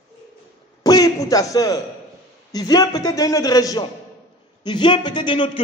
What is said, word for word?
Prie pour ta sœur. Il vient peut-être d'une autre région. Il vient peut-être d'une autre culture.